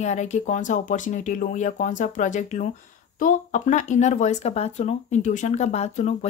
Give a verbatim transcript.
आ रहा है कि कौन सा अपॉर्चुनिटी लूँ या कौन सा प्रोजेक्ट लूँ, तो अपना इनर वॉइस का बात सुनो, इंट्यूशन का बात सुनो,